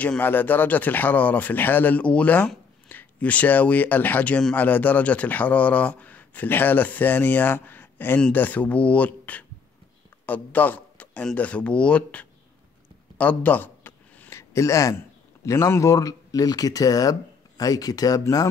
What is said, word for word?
الحجم على درجة الحرارة في الحالة الأولى يساوي الحجم على درجة الحرارة في الحالة الثانية عند ثبوت الضغط عند ثبوت الضغط. الآن لننظر للكتاب، هي كتابنا.